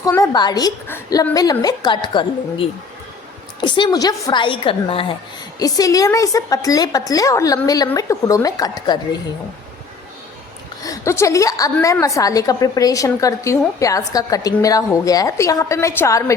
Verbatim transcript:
इसको मैं बारीक लंबे लंबे कट कर लूँगी। इसे मुझे फ्राई करना है, इसीलिए मैं इसे पतले पतले और लंबे लंबे टुकड़ों में कट कर रही हूँ। तो चलिए अब मैं मसाले का प्रिपरेशन करती हूँ। प्याज का कटिंग मेरा हो गया है, तो यहाँ पे मैं चार